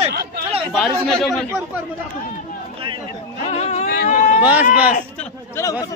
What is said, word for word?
बारिश में जो बस बस चलो